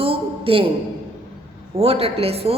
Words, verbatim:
Student vote એટલે શું?